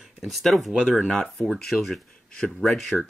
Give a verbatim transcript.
Instead of whether or not Ford Childress should redshirt,